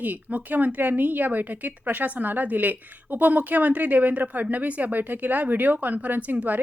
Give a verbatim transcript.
मुख्यमंत्र्यांनी या बैठकीत प्रशासनाला दिले। उपमुख्यमंत्री देवेंद्र फडणवीस या बैठकीला व्हिडिओ कॉन्फरन्सिंगद्वारे